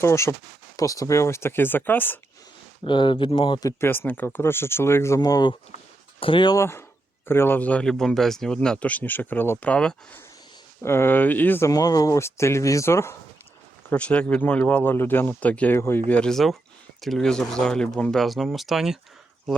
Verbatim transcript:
того, щоб поступив ось такий заказ від мого підписника. Коротше, чоловік замовив крила. Крила взагалі бомбезні, одне, точніше крило праве. І замовив ось телевізор. Коротше, як відмалювала людину, так я його і вирізав. Телевізор взагалі в бомбезному стані.